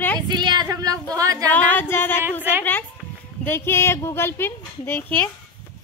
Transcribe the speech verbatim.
इसीलिए आज हम लोग बहुत ज्यादा ज्यादा खुश है फ्रेंड्स। देखिए ये गूगल पिन, देखिए